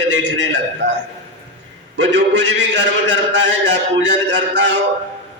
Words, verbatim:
देखने लगता है। वो जो कुछ भी कर्म करता है, चाहे पूजन करता हो,